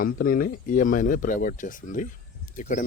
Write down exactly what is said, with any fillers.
కంపెనీనే EMI అనేది provide చేస్తుంది. ఇక్కడ